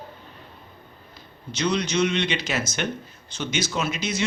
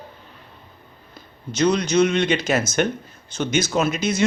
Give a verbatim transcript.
Joule, Joule will get cancelled. So this quantity is